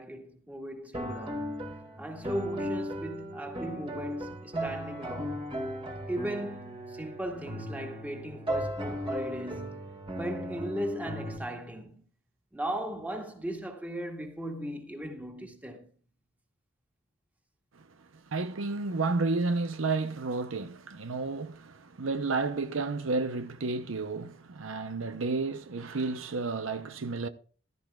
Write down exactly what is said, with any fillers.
It's move it slow down and slow motions with every movement standing out. Even simple things like waiting for school holidays felt endless and exciting. Now once disappeared before we even noticed them. I think one reason is like routine. You know, when life becomes very repetitive and the days it feels uh, like similar